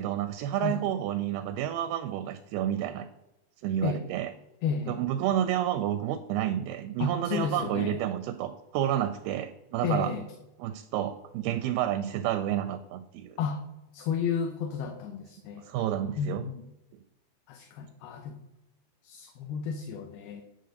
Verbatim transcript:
と、なんか支払いはい。方法になんか電話番号が必要みたいな人に言われええ。て、でもええ。向こうの電話番号僕持ってないんで、日本あ、の電話そうです番号入れてよね。もちょっと通らなくて、まあ、だから、ええ。もうちょっと現金払いにせざるを得なかったっていう。あ、そういうことだったんですね。そうなんでうんうすよ。ん。確かに。あ、でも、そうですよね。